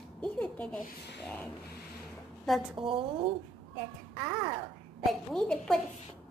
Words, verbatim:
You could get it then. That's all? That's all. But we need to put